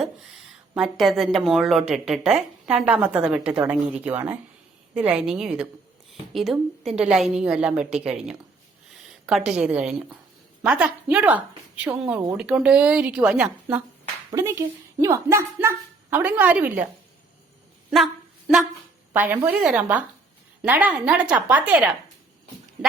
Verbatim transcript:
മറ്റേതിൻ്റെ മുകളിലോട്ട് ഇട്ടിട്ട് രണ്ടാമത്തത് വെട്ടി തുടങ്ങിയിരിക്കുവാണ്. ഇത് ലൈനിങ്ങും ഇതും ഇതും ഇതിൻ്റെ ലൈനിങ്ങും എല്ലാം വെട്ടിക്കഴിഞ്ഞു, കട്ട് ചെയ്ത് കഴിഞ്ഞു. മാത്താ ഇങ്ങോട്ട് വാ. ചുങ്ങ ഓടിക്കൊണ്ടേ ഇരിക്കുവാ. ഞാ നാ ഇവിടെ നിൽക്ക്, ഇനി വാ. നാ നാ അവിടെ എങ്ങും ആരുമില്ല. നാ നാ പഴംപൊരി തരാം. വാ എന്നാടാ എന്നാടാ ചപ്പാത്തി തരാം.